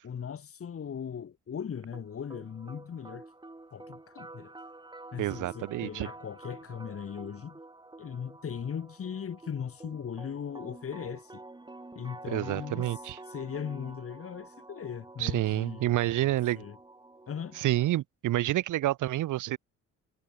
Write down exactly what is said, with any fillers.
o nosso olho, né? O olho é muito melhor que qualquer câmera. Né? Se você Exatamente. pegar qualquer câmera aí hoje, ele não tem o que, o que o nosso olho oferece. Então, s- Exatamente. seria muito legal essa ideia, né? Sim, De, de imagina, le- você. Aham. sim, imagina que legal também você